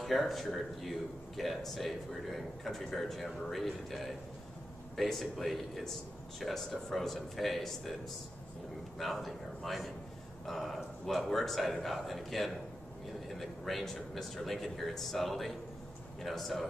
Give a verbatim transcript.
caricature you get, say, if we're doing Country Bear Jamboree today, basically it's just a frozen face that's, you know, mouthing or miming. Uh, what we're excited about, and again, in, in the range of Mister Lincoln here, it's subtlety. You know, so